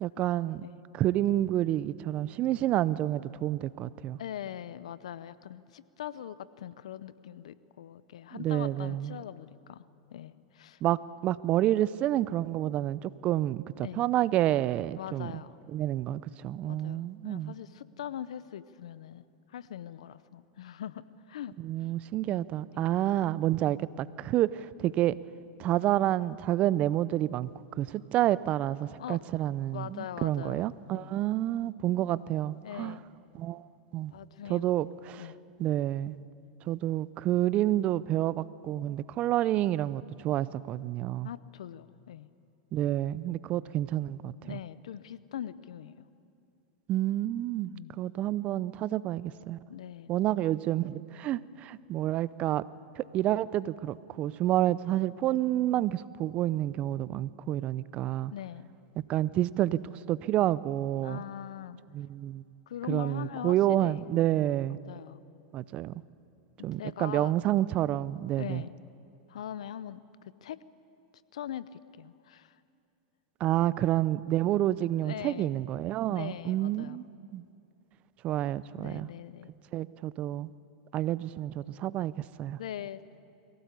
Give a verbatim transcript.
약간 그림 그리기처럼 심신안정에도 도움될 것 같아요. 예 맞아요. 약간 십자수 같은 그런 느낌도 있고 이렇게 한 땀 한 땀 네네. 칠하다 보니까. 예. 막 막 머리를 쓰는 그런 거보다는 쪼끔 그쵸. 네. 편하게 좀 맞아요. 보내는 거 그쵸. 맞아요. 그냥 어. 사실 숫자만 셀 수 있으면은 할 수 있는 거라서. 오 신기하다. 네. 아 뭔지 알겠다. 그 되게 자잘한 작은 네모들이 많고 그 숫자에 따라서 어 색깔 칠하는 맞아요, 그런 맞아요. 거예요? 네. 아 본 것 같아요. 예. 어 나중에 저도 네. 네. 저도 그림도 배워 봤고 근데 컬러링 이런 것도 좋아했었거든요. 아 저도요. 예. 네. 근데 그것도 괜찮은 것 같아요. 예. 좀 비슷한 느낌이에요. 음 음. 그것도 한번 찾아봐야겠어요. 네. 워낙 요즘 뭐랄까 표 일할 때도 그렇고 주말에도 사실 폰만 계속 보고 있는 경우도 많고 이러니까 네. 약간 디지털 디톡스도 필요하고 아 좀 그런 걸 그런 하면 고요한 확실히 네. 맞아요. 맞아요. 좀 약간 제가 명상처럼 네네. 예 다음에 한번 그 책 추천해 드릴게요. 아 그런 메모로직용 책이 예. 있는 거예요? 네 맞아요. 음. 좋아요, 좋아요. 그 네네네. 책 저도 알려주시면 저도 사 봐야겠어요. 네.